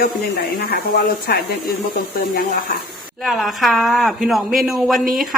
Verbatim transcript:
เป็นยังไงนะคะเพราะว่ารสชาติอย่างอื่นไม่ต้องเติมยังแล้วค่ะแล้วล่ะค่ะพี่น้องเมนูวันนี้ค่ะ